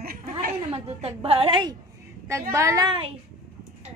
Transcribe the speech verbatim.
Ay, naman to tagbalay. Tagbalay.